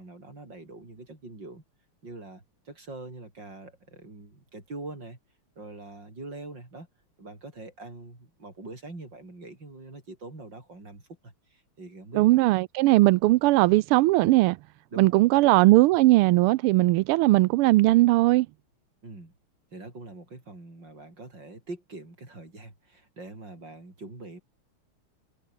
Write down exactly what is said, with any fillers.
nào đó nó đầy đủ những cái chất dinh dưỡng như là chất xơ, như là cà cà chua nè, rồi là dưa leo nè, đó. Bạn có thể ăn một bữa sáng như vậy mình nghĩ cái nó chỉ tốn đâu đó khoảng năm phút thôi. Thì hổng biết Đúng bạn rồi, cái này mình cũng có lò vi sóng nữa nè, Đúng mình rồi. cũng có lò nướng ở nhà nữa thì mình nghĩ chắc là mình cũng làm nhanh thôi. Ừm, thì đó cũng là một cái phần mà bạn có thể tiết kiệm cái thời gian để mà bạn chuẩn bị.